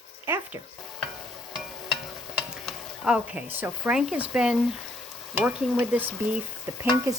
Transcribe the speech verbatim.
after. Okay, so Frank has been working with this beef. The pink is